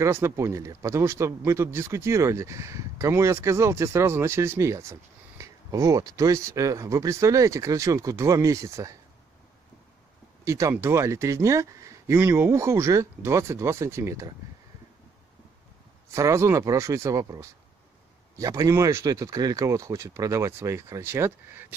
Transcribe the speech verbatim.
прекрасно поняли. Потому что мы тут дискутировали. Кому я сказал, те сразу начали смеяться. Вот. То есть, э, вы представляете крольчонку два месяца. И там два или три дня. И у него ухо уже двадцать два сантиметра. Сразу напрашивается вопрос. Я понимаю, что этот кроликовод хочет продавать своих крольчат.